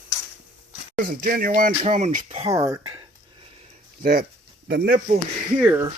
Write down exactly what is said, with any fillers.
This is genuine Cummins part that the nipple here